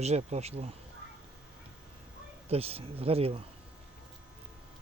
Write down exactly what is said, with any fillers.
Вже прошло, тобто згоріло.